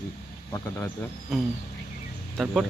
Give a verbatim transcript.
পক্ষ দাঁড়াতে। তারপর